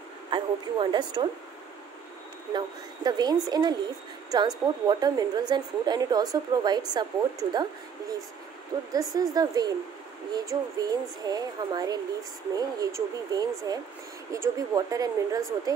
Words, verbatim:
I hope you understood. Now, the veins in a leaf transport water, minerals and food, and it also provides support to the leaves. So this is the vein. ये जो veins है हमारे leaves में, ये जो भी veins है, ये जो भी water and minerals होते हैं,